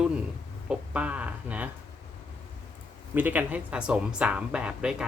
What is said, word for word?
รุ่นโอปป้านะมีด้วยกันให้สะสมสามแบบด้วยกัน